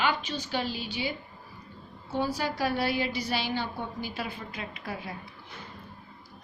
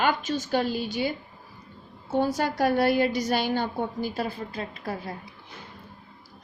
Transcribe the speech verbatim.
आप चूज़ कर लीजिए कौन सा कलर या डिज़ाइन आपको अपनी तरफ अट्रैक्ट कर रहा है।